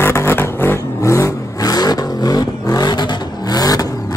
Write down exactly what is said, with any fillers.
(no speech)